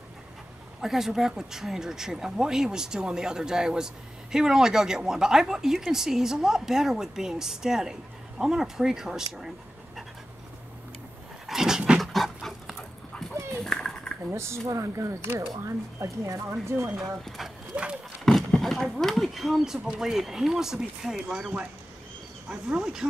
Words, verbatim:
Alright guys, we're back with Trained Retrieve, and what he was doing the other day was he would only go get one, but I, you can see he's a lot better with being steady. I'm going to precursor him. And this is what I'm going to do. I'm, again, I'm doing the, I, I've really come to believe, and he wants to be paid right away. I've really come